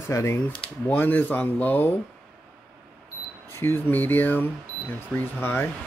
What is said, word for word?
settings. One is on low, choose medium, and three's high.